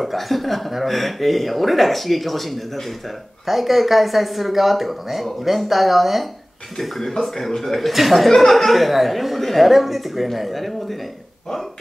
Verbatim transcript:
なるほどね。いやいや俺らが刺激欲しいんだよ。だと言ったら大会開催する側ってことね。イベンター側ね。出てくれますかね俺らが。誰も出ない。誰も出てくれない。誰も出ないよ。